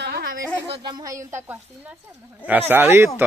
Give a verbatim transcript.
Vamos a ver si encontramos ahí un taco así, ¿no hacemos? Asadito.